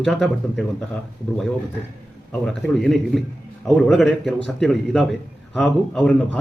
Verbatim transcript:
ಸುಜಾತಾ ಭಟ್ ಅಂತ ಹೇಳುವಂತಹ ಒಬ್ಬರು ವಯೋವೃದ್ಧರು. ಅವರ ಕಥೆಗಳು ಏನೇ ಇರಲಿ, ಅವರ ಒಳಗಡೆ ಕೆಲವು ಸತ್ಯಗಳು ಇದ್ದಾವೆ ಹಾಗೂ ಅವರನ್ನು